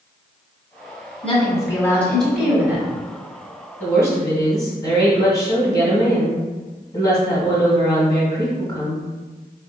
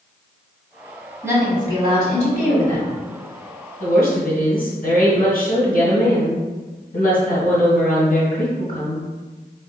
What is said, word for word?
Nothing must be allowed to interfere with it. The worst of it is, there ain't much show to get 'em in, unless that one over on Bear Creek will come.